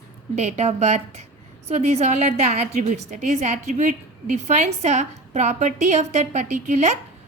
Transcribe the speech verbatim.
date of birth. So these all are the attributes. That is, attribute defines the property of that particular